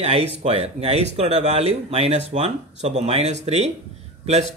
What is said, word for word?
I square. I square value minus one. So, minus three plus